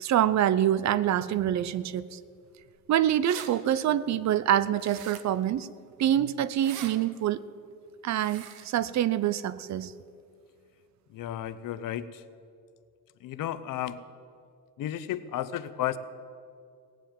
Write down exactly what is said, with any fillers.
strong values, and lasting relationships. When leaders focus on people as much as performance, teams achieve meaningful and sustainable success. Yeah, you're right. You know, um, leadership also requires